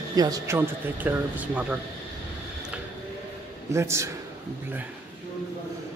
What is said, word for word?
He has John to take care of his mother. Let's